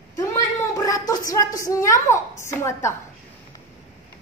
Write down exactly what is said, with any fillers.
Temanmu beratus-ratus nyamuk semata.